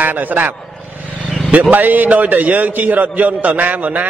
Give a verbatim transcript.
nơi sẽ đạp việc mấy đôi để dương chi rốt dôn tàu nam ở nam